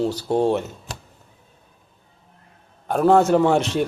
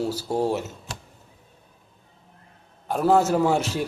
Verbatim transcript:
మూసుకో అని. అరుణాచల మహర్షి